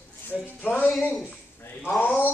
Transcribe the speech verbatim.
It's plain English. All